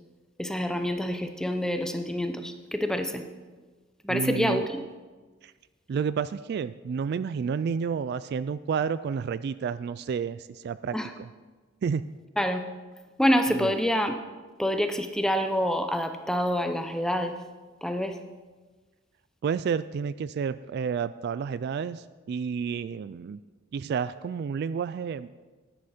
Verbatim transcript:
esas herramientas de gestión de los sentimientos. ¿Qué te parece? ¿Te parecería Mm, útil? Lo que pasa es que no me imagino al niño haciendo un cuadro con las rayitas, no sé si sea práctico. Claro. Bueno, se Sí. podría, podría existir algo adaptado a las edades, tal vez. Puede ser, tiene que ser eh, adaptado a las edades y mm, quizás como un lenguaje